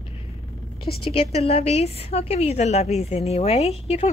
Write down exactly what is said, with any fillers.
Just to get the lovies. I'll give you the lovies anyway. You don't